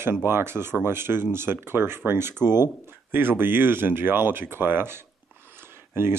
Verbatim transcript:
boxes for my students at Clear Spring School. These will be used in geology class. And you can